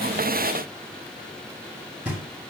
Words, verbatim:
(no speech)